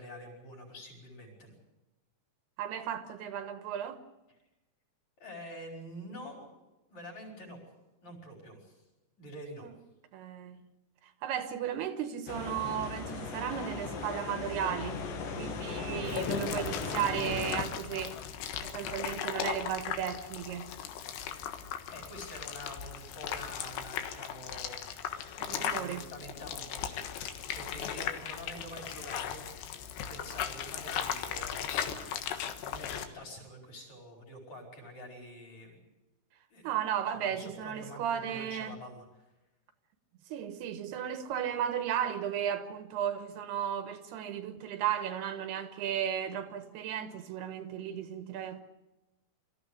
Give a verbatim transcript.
aria buona possibilmente. Hai mai fatto te pallavolo? Eh, no, veramente no, non proprio, direi di no. Ok. Vabbè, sicuramente ci sono, penso ci saranno delle squadre amatoriali, quindi dove puoi iniziare anche se sostanzialmente non hai le basi tecniche. Eh, questa era una, un po' una, diciamo, spaventata un po', perché non avendo mai giocato, pensavo che magari mi aspettassero per questo periodo qua, che magari... No, no, vabbè, ci sono le scuole... Sì, sì, ci sono le scuole amatoriali dove appunto ci sono persone di tutte le età che non hanno neanche troppa esperienza e sicuramente lì ti sentirai